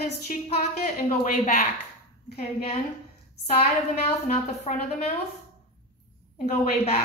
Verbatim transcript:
his cheek pocket and go way back. Okay, again, side of the mouth, not the front of the mouth, and go way back.